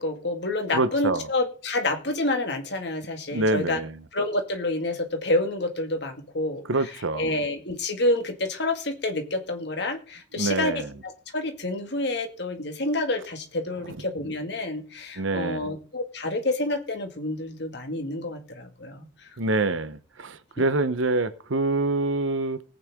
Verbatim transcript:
거고 물론 나쁜 그렇죠. 추억 다 나쁘지만은 않잖아요 사실. 저희가 네네. 그런 것들로 인해서 또 배우는 것들도 많고 그렇죠. 예 이 지금 그때 철없을 때 느꼈던 거랑 또 시간이 네. 지나서 철이 든 후에 또 인제 생각을 다시 되돌이켜 보면은 네. 어 또 다르게 생각되는 부분들도 많이 있는 것 같더라고요. 네. 음. 그래서 인제 그